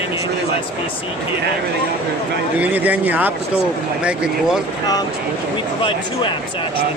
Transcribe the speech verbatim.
U S B C cable. Do any of them in your app to make it work? Um, we provide two apps actually.